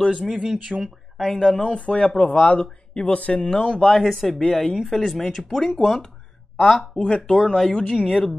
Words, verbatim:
dois mil e vinte e um ainda não foi aprovado e você não vai receber aí, infelizmente, por enquanto, a, o retorno, aí, o dinheiro